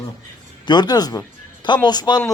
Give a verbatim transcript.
Gördünüz mü? Tam Osmanlı